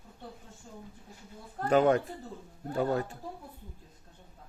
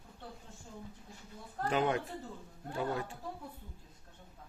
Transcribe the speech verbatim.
Про те, про що ми тільки що було сказано, Давайте. процедурно. Давайте. А потім по суті, скажімо так.